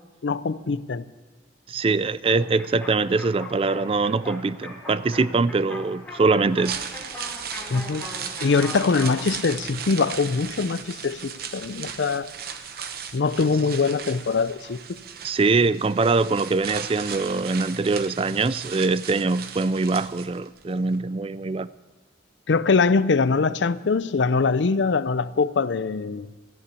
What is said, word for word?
no compiten. Sí, e- e- exactamente, esa es la palabra. No, no compiten. Participan, pero solamente eso. Ujú. Y ahorita con el Manchester City bajó mucho el Manchester City también. O sea, no tuvo muy buena temporada el City. Sí, comparado con lo que venía haciendo en anteriores años, eh, este año fue muy bajo, real- realmente muy, muy bajo. Creo que el año que ganó la Champions, ganó la Liga, ganó la Copa de,